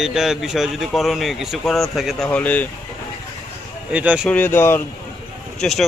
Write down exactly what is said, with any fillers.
এটা বিষয়ে যদি করণীয় কিছু করার থাকে তাহলে এটা সরিয়ে দেওয়ার চেষ্টা